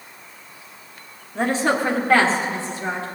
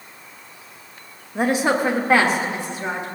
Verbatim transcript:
Let us hope for the best, Missus Rogers.